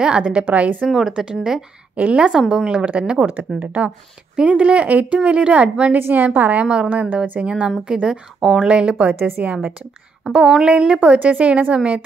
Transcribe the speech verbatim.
അതിൻ്റെ പ്രൈസും കൊടുത്തിട്ടുണ്ട്, എല്ലാ സംഭവങ്ങളും ഇവിടെ തന്നെ കൊടുത്തിട്ടുണ്ട് കേട്ടോ. പിന്നെ ഇതിൽ ഏറ്റവും വലിയൊരു അഡ്വാൻറ്റേജ് ഞാൻ പറയാൻ മറന്നത് എന്താ വെച്ച് കഴിഞ്ഞാൽ നമുക്കിത് ഓൺലൈനിൽ പർച്ചേസ് ചെയ്യാൻ പറ്റും. അപ്പോൾ ഓൺലൈനിൽ പർച്ചേസ് ചെയ്യുന്ന സമയത്ത്